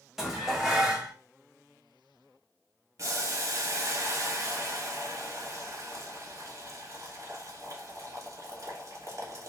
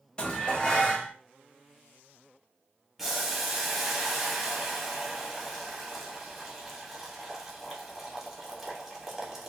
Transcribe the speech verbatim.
(no speech)